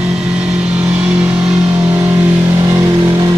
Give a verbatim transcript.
(no speech)